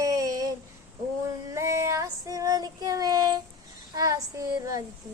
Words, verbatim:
உன்னை ஆசீர்வதிக்கவே ஆசீர்வதிக்க